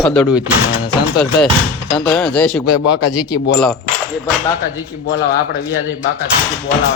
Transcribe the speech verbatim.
ફદડું હતી મને સંતોષભાઈ સંતોષ જયશુખભાઈ બાકા જીકી બોલાવ એ ભાઈ બાકા જીકી બોલાવ આપણે વિહાજી બાકા જીકી બોલાવ